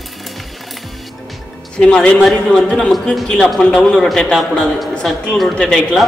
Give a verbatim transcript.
Same அதே மாதிரி இது வந்து நமக்கு கீழே அப் அண்ட் டவுன் ரொட்டேட் ஆகக்கூடாது. Circle rotate ஆகிக்கலாம்,